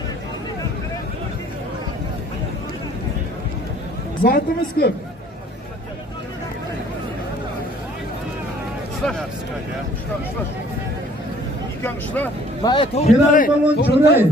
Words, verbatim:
Zotimiz ko'p. Ushla, ushla. Ikkan ushla. Kelar tomon churay.